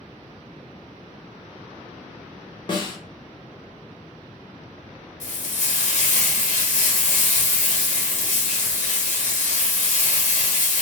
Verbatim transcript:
(no speech)